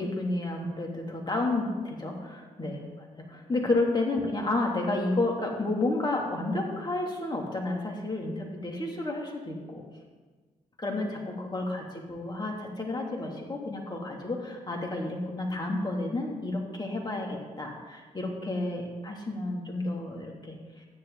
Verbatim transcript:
분이야 아무래도 더 다운되죠. 네 맞아요. 근데 그럴 때는 그냥 '아 내가 이거' 그러니까 뭐 뭔가 완벽할 수는 없잖아요 사실 인터뷰 때 실수를 할 수도 있고. 그러면 자꾸 그걸 가지고 하 자책을 하지 마시고 그냥 그걸 가지고 '아 내가 이랬구나. 다음번에는 이렇게 해 봐야겠다.' 이렇게 하시면 좀 더 이렇게